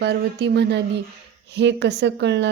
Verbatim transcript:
पार्वती म्हणाली, हे कसं कळणार